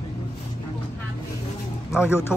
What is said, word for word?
Nó YouTube